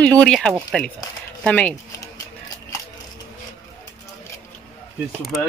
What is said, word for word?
له ريحه مختلفه. تمام.